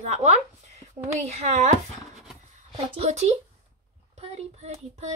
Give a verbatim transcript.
that one. We have putty. A putty. Putty, putty, putty.